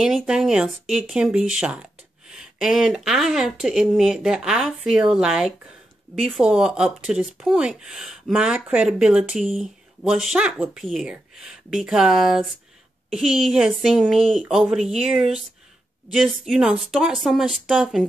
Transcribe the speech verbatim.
anything else, it can be shot. And I have to admit that I feel like before up to this point, my credibility was shot with Pierre, because he has seen me over the years just, you know, start so much stuff and